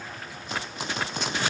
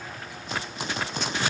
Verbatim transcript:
(no speech)